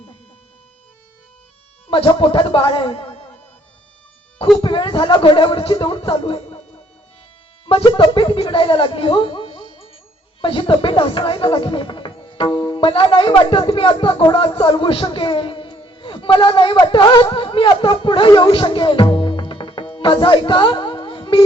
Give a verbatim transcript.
माझ्या पोटात बाळ आहे, खूप वेळ झाला घोड्यावरची दौड चालू आहे, माझी तब्येत बिघडायला लागली हो, माझी तब्येत ढासळायला लागली. मला नाही वाटत मी आता घोडा चालवू शकेल, मला नाही वाटत मी आता पुढे येऊ शकेल. माझा ऐका,